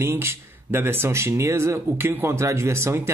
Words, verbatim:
links da versão chinesa. O que eu encontrar de versão internacional